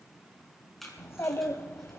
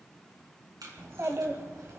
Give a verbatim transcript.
I do.